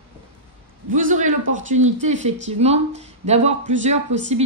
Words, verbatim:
Vous aurez l'opportunité effectivement d'avoir plusieurs possibilités.